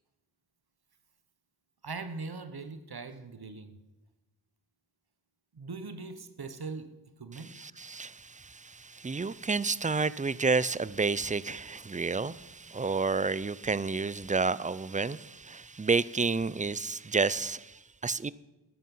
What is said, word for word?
I have never really tried grilling. Do you need special equipment? You can start with just a basic grill, or you can use the oven. Baking is just as easy.